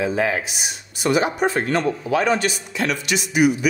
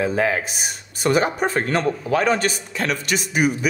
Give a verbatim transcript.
legs. So it's like, oh, perfect. You know, why don't just kind of just do this?